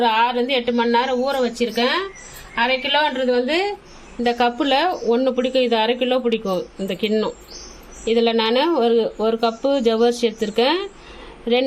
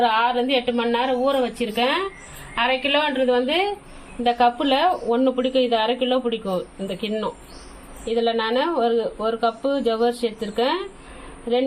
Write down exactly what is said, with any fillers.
ஆறுலேருந்து எட்டு மணி நேரம் ஊற வச்சுருக்கேன். அரை கிலோன்றது வந்து இந்த கப்பில் ஒன்று பிடிக்கும், இது அரை கிலோ பிடிக்கும் இந்த கிண்ணம். இதில் நான் ஒரு ஒரு கப்பு ஜவ்வரிசி எடுத்திருக்கேன். ரெண்டு